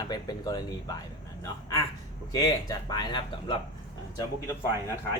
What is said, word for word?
เป็นเป็นกรณีไปแบบนั้นเนาะอ่ะโอเคจัดไปนะครับสำหรับเจ้าพวกรถไฟนะขา